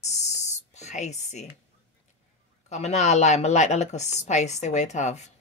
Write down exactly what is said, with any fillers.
spicy. Come on, I like, I like that little spice the way it have.